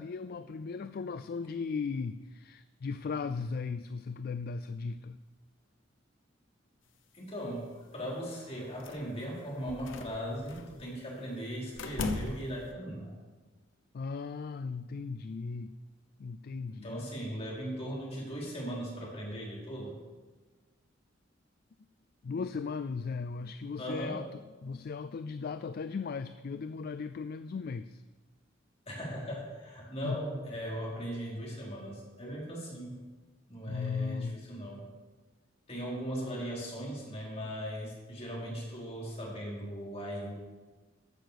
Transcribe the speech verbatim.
E uma primeira formação de, de frases aí, se você puder me dar essa dica. Então, para você aprender a formar uma frase, tu tem que aprender a escrever o hiragana. Ah, entendi. Entendi. Então, assim, leva em torno de duas semanas para aprender ele todo. Duas semanas, é. Eu acho que você, uhum. é, auto, você é autodidata até demais, porque eu demoraria pelo menos um mês. Não, é, eu aprendi em duas semanas. É bem assim, não é difícil não. Tem algumas variações, né? Mas geralmente estou sabendo o ai